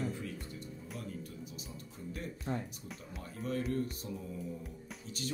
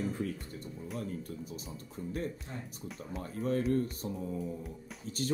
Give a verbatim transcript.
フリックというところが任天堂さんと組んで作った、はい、まあ、いわゆるその位置情